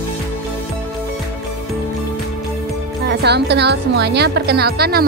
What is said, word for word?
Salam kenal semuanya, perkenalkan nama